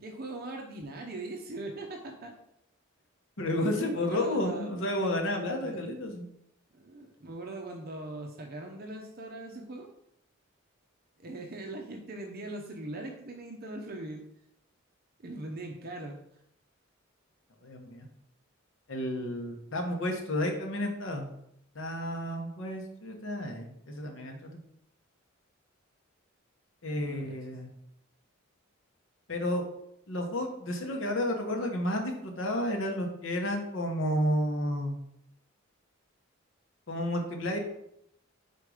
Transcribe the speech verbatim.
¿Qué juego más ordinario ese? Pero igual se borró, po. O sea, como ganar plata, caleta. Me acuerdo cuando sacaron de la Store ese juego, eh, la gente vendía los celulares que tenían instalado Flappy Bird. Y los vendían caro. Oh, Dios mío. El Damn Ways to Die también está. Damn Ways to Die. Ese también entra. Eh, pero los juegos, de ser lo que ahora lo recuerdo que más disfrutaba eran los que eran como como multiplayer,